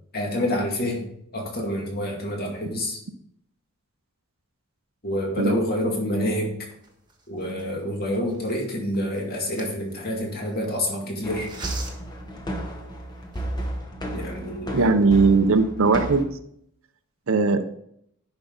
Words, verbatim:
هيعتمد على الفهم أكتر من هو يعتمد على الحفظ. وبدأوا يغيروا في المناهج و- ويغيروا طريقة ال- الأسئلة في الامتحانات. الامتحانات بقت أصعب كتير يعني. يعني نمرة واحد، آه